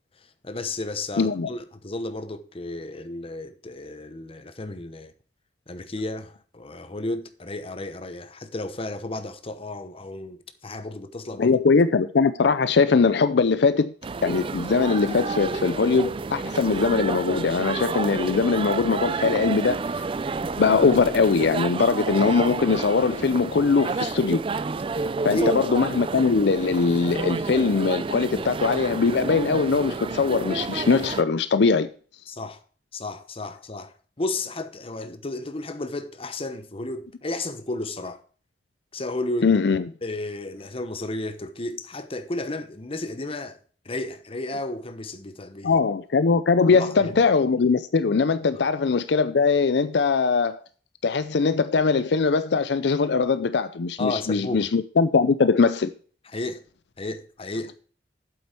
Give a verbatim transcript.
بس بس هتظل هتظل برضك ال- ال- الافلام ال- الامريكيه، هوليوود رايقه رايقه رايقه، حتى لو فيها لو في بعض اخطاء او او في حاجه برضه بتتصلح هي برضه. كويسه، بس انا بصراحه شايف ان الحقبه اللي فاتت، يعني الزمن اللي فات في, في الهوليوود احسن من الزمن اللي موجود. يعني انا شايف ان الزمن اللي موجود موضوع الخيال العلمي ده بقى اوفر قوي، يعني لدرجه ان هم ممكن يصوروا الفيلم كله في استوديو. فانت برضو مهما كان ال- ال- ال- الفيلم الكواليتي بتاعته عاليه، بيبقى باين قوي ان هو مش متصور، مش مش ناتشرال، مش طبيعي. صح صح صح صح. بص حتى هو انت انت بتقول الحقبه اللي فاتت احسن في هوليوود، هي احسن في كله الصراحه، سواء هوليوود، امم آه، الافلام المصريه التركيه، حتى كل افلام الناس القديمه رايقه رايقه، وكان بيس- بيط- بي- اه، كانوا كانوا بيضحك جدا. بيستمتعوا وهم بيمثلوا، انما انت انت عارف المشكله في ده ايه؟ ان انت تحس ان انت بتعمل الفيلم بس عشان تشوف الايرادات بتاعته، مش اه مش مش مش سبوبه. مستمتع ان انت بتمثل. حقيقه حقيقه حقيقه.